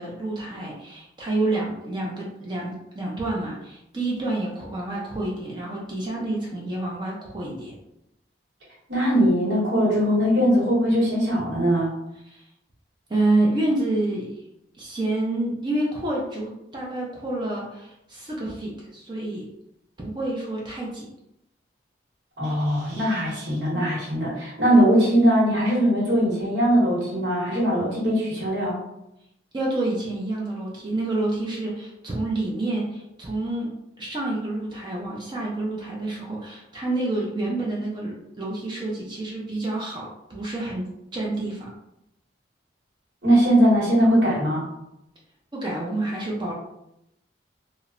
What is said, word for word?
的路态，它有两两个两两段嘛，第一段也往外扩一点，然后底下那一层也往外扩一点。那你那扩了之后，那院子会不会就显小了呢？嗯、呃，院子嫌因为扩就大概扩了四个 feet， 所以不会说太紧。哦，那还行的，那还行的。那楼梯呢？你还是准备做以前一样的楼梯吗？还是把楼梯给取消掉？要做以前一样的楼梯，那个楼梯是从里面从上一个露台往下一个露台的时候，它那个原本的那个楼梯设计其实比较好，不是很占地方。那现在呢？现在会改吗？不改，我们还是保